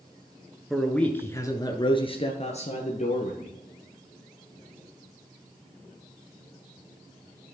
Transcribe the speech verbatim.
For a week, he hasn't let Rosie step outside the door with me.